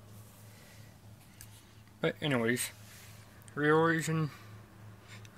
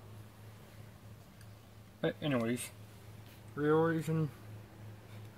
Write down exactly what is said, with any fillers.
But anyways, real reason